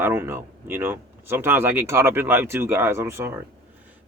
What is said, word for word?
I don't know, you know. Sometimes I get caught up in life too, guys. I'm sorry.